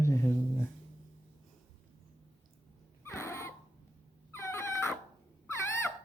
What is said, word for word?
Hello.